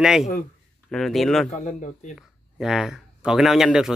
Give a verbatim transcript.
này ừ. Lần đầu tiên luôn. Còn lần đầu tiên. Dạ. Có cái nào nhận được số